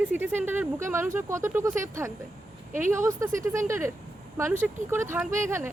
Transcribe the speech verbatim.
City সেন্টারের বুকে মানুষের কতটুকু সেফ থাকবে? এই অবস্থা সিটি সেন্টারের, মানুষের কি করে থাকবে এখানে?